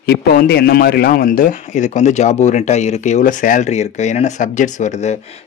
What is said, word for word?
இப்போ வந்து என்ன மாதிரிலாம் வந்து இதுக்கு வந்து ஜாப் ஓரியண்டாக இருக்குது, எவ்வளோ சேலரி இருக்குது, என்னென்ன சப்ஜெக்ட்ஸ் வருது,